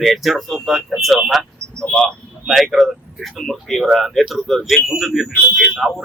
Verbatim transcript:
ಎಚ್ಚರಿಸುವಂತ ಕೆಲಸವನ್ನ ನಮ್ಮ ನಾಯಕರಾದ ಕೃಷ್ಣಮೂರ್ತಿ ಅವರ ನೇತೃತ್ವದಲ್ಲಿ ಮುಂದಿನ ದಿನಗಳಲ್ಲಿ ನಾವು